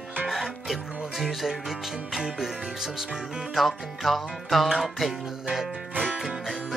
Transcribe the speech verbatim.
It rules ears are itching to believe some smooth talking, tall, tall tale of that